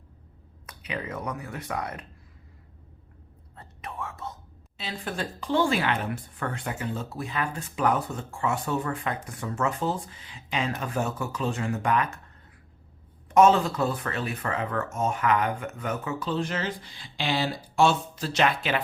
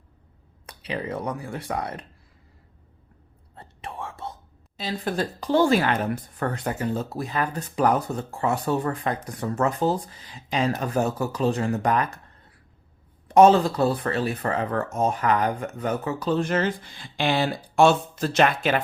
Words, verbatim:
Ariel on the other side. Adorable. And for the clothing items for her second look, we have this blouse with a crossover effect and some ruffles and a Velcro closure in the back. All of the clothes for Illy Forever all have Velcro closures, and all the jacket